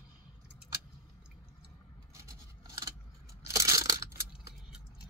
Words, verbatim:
(no speech)